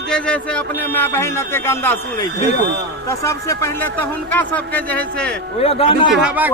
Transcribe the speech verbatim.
जे जैसे अपने माय बहन अते गंदा सुनै छै तऽ सबसे पहले तऽ हुनका सबके जे है से